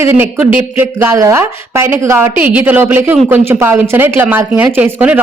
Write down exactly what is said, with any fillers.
ఇది neck deep neck కాదు కదా, పై నెక్ కాబట్టి ఈ గీత లోపలికి ఇంకొంచెం పావించని ఇట్లా మార్కింగ్ అనేది చేసుకొని